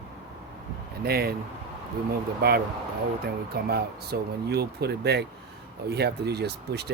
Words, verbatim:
and then remove the bottom, the whole thing will come out. So when you put it back, all you have to do is just push that